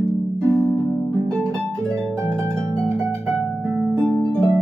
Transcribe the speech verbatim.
(no speech)